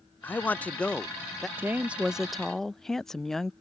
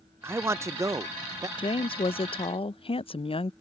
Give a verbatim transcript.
I want to go. That James was a tall, handsome young